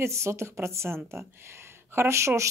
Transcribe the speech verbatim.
сотых процента. Хорошо, что